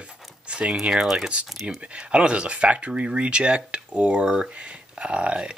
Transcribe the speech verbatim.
thing here, like it's, you, I don't know if there's a factory reject or uh,